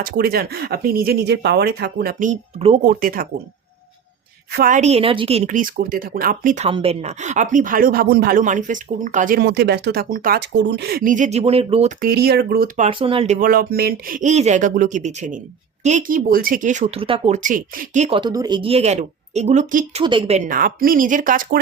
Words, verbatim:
কাজ করে যান, আপনি নিজে নিজের পাওয়ারে থাকুন, আপনি গ্রো করতে থাকুন, ফায়ারি এনার্জিকে ইনক্রিজ করতে থাকুন, আপনি থামবেন না। আপনি ভালো ভাবুন, ভালো ম্যানিফেস্ট করুন, কাজের মধ্যে ব্যস্ত থাকুন, কাজ করুন, নিজের জীবনের growth, career growth, personal development, এই জায়গাগুলোকে বেছে নিন। কে কি বলছে, কে শত্রুতা করছে, কে কতদূর এগিয়ে গেল, এগুলো কিচ্ছু দেখবেন না। আপনি নিজের কাজ করে